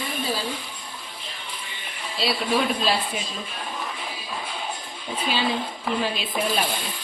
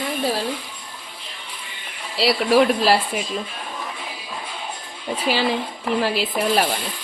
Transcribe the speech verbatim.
દેવાનું એક દોઢ ગ્લાસ જેટલું, પછી આને ધીમા ગેસે હલાવવાનું।